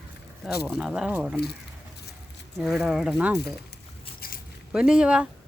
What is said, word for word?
അതാ പോണം അതാ ഓടണം എവിടെ ഓടണം അത് പൊന്നിഞ്ഞ് വാ